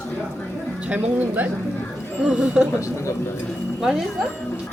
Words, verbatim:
잘 먹는데? 맛있는 거 없나? 맛있어?